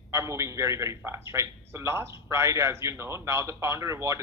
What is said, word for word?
are moving very, very fast, right? So last Friday, as you know, now the Founder Award